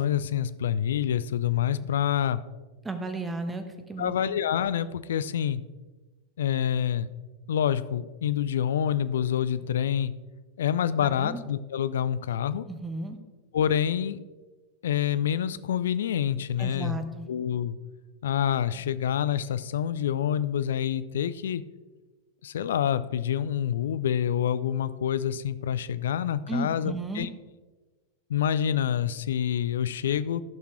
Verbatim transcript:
assim, as planilhas, tudo mais, pra Avaliar, né, o que fique pra avaliar, né, porque assim, eh, lógico, indo de ônibus ou de trem é mais barato do que alugar um carro, Uhum. porém é menos conveniente, né, Exato. tipo, ah, chegar na estação de ônibus, aí ter que, sei lá, pedir um Uber ou alguma coisa assim pra chegar na casa, porque Uhum. imagina se eu chego